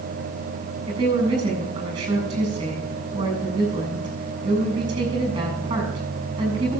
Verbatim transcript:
If they were missing on a Shrove Tuesday or the Midland, it would be taken in bad part, and people